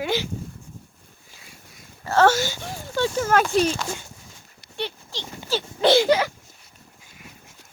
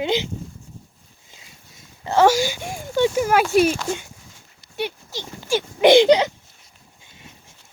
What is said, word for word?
Oh, look at my feet.